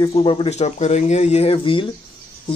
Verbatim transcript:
Full body को disturb करेंगे। ये है व्हील,